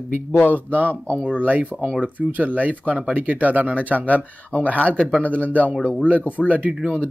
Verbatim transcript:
Big pass தான் அவங்களோட life, அவங்களோட ஃப்யூச்சர் லைஃப்க்கான படிக்கட்டாக தான் நினச்சாங்க. அவங்க ஹேர் கட் பண்ணதுலேருந்து அவங்களோட உள்ள இருக்க ஃபுல் அட்டிடியூடும் வந்து